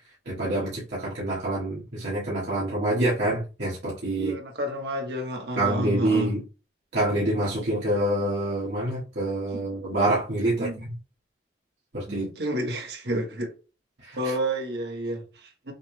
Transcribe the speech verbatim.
daripada menciptakan kenakalan, misalnya kenakalan remaja kan, yang seperti Iya, nakal remaja. Heeh, Kang heeh, Deddy, heeh. Kang Deddy masukin ke mana, ke barak militer kan, seperti itu. Yang beda sih. Oh, iya iya.